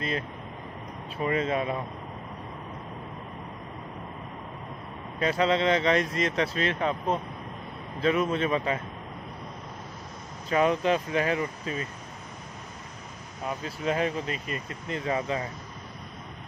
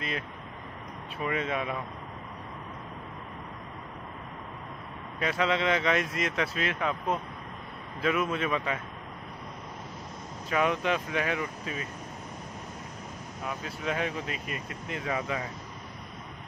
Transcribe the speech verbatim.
ये छोड़े जा रहा हूँ। कैसा लग रहा है गाइस ये तस्वीर आपको ज़रूर मुझे बताएं। चारों तरफ लहर उठती हुई, आप इस लहर को देखिए कितनी ज़्यादा है।